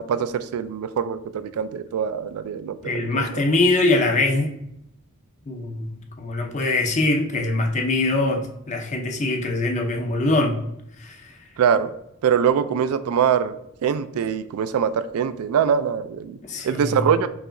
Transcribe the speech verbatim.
pasa a hacerse el mejor narcotraficante de toda el área del norte. El más temido y a la vez, mm, como no puede decir que es el más temido, la gente sigue creyendo que es un boludón. Claro, pero luego comienza a tomar gente y comienza a matar gente. Nada, nada, nada. El, el Sí. desarrollo